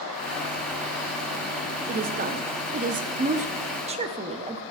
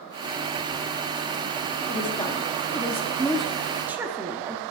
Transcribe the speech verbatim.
It is, it is most cheerfully